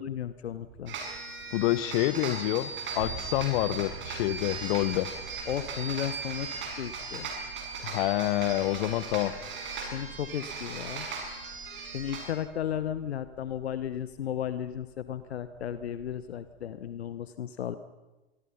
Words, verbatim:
Oynuyorum çoğunlukla. Bu da şeye benziyor. Aksan vardı şeyde, LoL'de. O Sony'den sonra çıktı işte. He, o zaman tamam. Sony çok eski ya. Seni ilk karakterlerden bile, hatta Mobile Legends, Mobile Legends yapan karakter diyebiliriz belki de, yani ünlü olmasını sağladı.